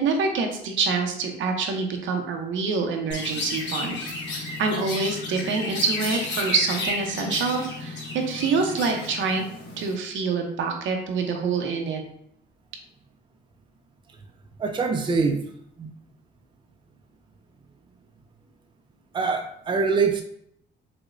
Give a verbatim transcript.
never gets the chance to actually become a real emergency fund. I'm always dipping into it for something essential. It feels like trying to fill a bucket with a hole in it. I try to save. I, I relate